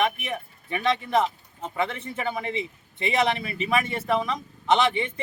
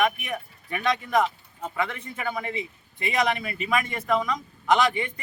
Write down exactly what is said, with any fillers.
జాతీయ జెండా కింద ప్రదర్శించడం అనేది చేయాలని మేము డిమాండ్ చేస్తూ ఉన్నాం. అలా చేస్తే